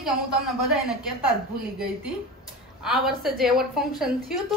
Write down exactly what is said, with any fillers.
કે હું તમને બધાને કહેતા જ ભૂલી ગઈ હતી. આ વર્ષે જે એવોર્ડ ફંક્શન થયું હતું